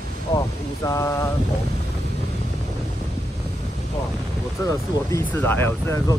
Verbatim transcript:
哦，乌沙头。哦，我这个是我第一次来哦，虽然说